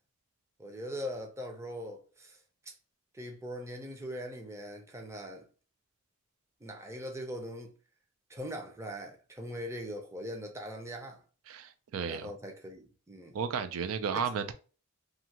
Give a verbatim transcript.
我觉得到时候这一波儿年轻球员里面，看看哪一个最后能成长出来，成为这个火箭的大当家，然对，后才可以。嗯，我感觉那个阿门